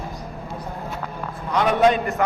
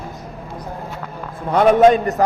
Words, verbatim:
Subhanallah, in this